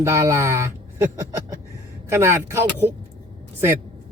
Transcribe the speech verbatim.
ดารา ขนาดเข้าคุกเสร็จ